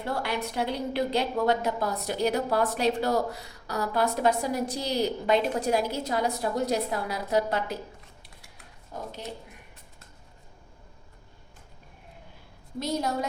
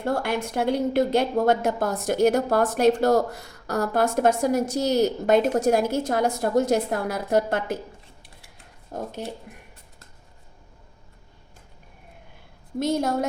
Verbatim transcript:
లో I'm struggling to get over the past. ఏదో past లైఫ్లో పాస్ట్ పర్సన్ నుంచి బయటకు వచ్చేదానికి చాలా స్ట్రగుల్ చేస్తూ ఉన్నారు థర్డ్ పార్టీ. ఓకే, మీ లవ్